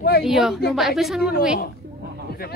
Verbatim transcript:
Iya, numpak pisan ngono kuwi.